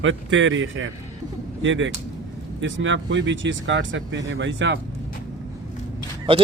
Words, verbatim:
तेरी खैर, ये देख, इसमें आप कोई भी चीज काट सकते हैं भाई साहब।